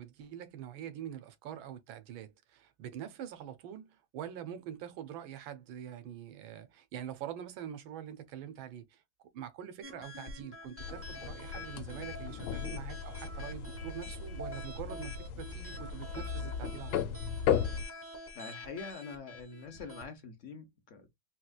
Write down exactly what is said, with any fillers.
بتيجي لك النوعية دي من الأفكار أو التعديلات، بتنفّذ على طول والّا ممكن تاخد رأي حد يعني آآ، يعني لو فرضنا مثلًا المشروع اللي أنت اتكلمت عليه، ك مع كل فكرة أو تعديل كنت بتاخد رأي حد من زمايلك اللي شغالين معاك أو حتى رأي الدكتور نفسه، والّا مجرد ما الفكرة تيجي كنت بتنفّذ التعديل على طول؟ يعني الحقيقة أنا الناس اللي معايا في الteam ك